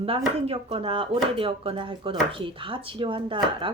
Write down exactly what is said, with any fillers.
금방 생겼거나 오래되었거나 할 것 없이 다 치료한다라고